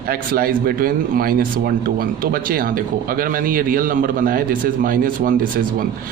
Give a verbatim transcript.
X lies between minus one two one. तो बच्चे यहाँ देखो, अगर मैंने ये रियल नंबर बनाया, this is minus one, this is one,